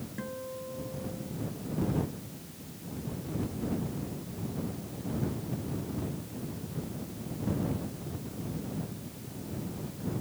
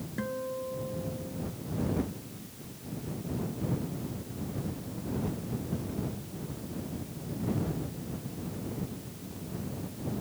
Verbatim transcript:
(no speech)